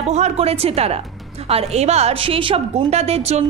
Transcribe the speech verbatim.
ব্যবহার করেছে তারা। আর এবার সেই সব গুন্ডাদের জন্য